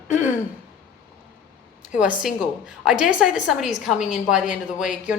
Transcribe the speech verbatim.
who are single. I dare say that somebody is coming in by the end of the week. You're